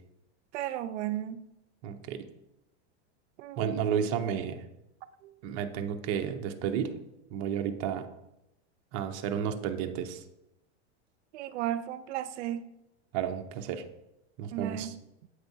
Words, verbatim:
Pero bueno, Ok. Bueno, mm, Luisa, me, me tengo que despedir. Voy ahorita a hacer unos pendientes. igual fue un placer. Para un placer. Nos Bye. vemos.